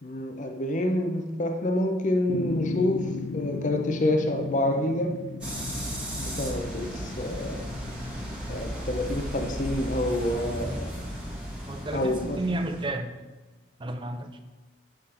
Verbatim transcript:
مم، أربعين فاحنا ممكن نشوف آه، كارت شاشة أربعة جيجا، ممكن على الرئيس تلاتين خمسين أو هو ال أو ثلاثين ستين يعمل كام؟ انا ما عندكش.